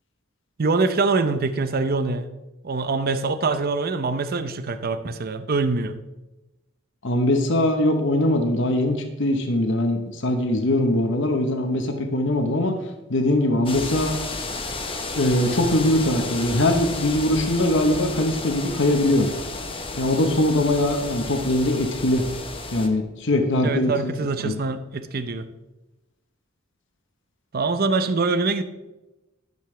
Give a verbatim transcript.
Yone falan oynadın peki mesela Yone. Onu Ambessa o tarz bir oynadın mı? Ambessa da güçlü karakter bak mesela. Ölmüyor. Ambessa yok, oynamadım. Daha yeni çıktığı için bir de ben sadece izliyorum bu aralar. O yüzden Ambessa pek oynamadım ama dediğin gibi Ambessa e, çok hızlı bir karakter. Yani her bir vuruşunda galiba Kalista gibi kayabiliyor. Yani o da sonu da bayağı yani top lane'de etkili. Yani sürekli hareket Evet, hareket hız etmesi. açısından etki ediyor. Tamam, o zaman ben şimdi doğru önüme git.